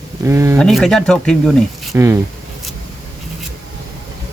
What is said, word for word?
อันนี้ก็ยันทกทิมอยู่นี่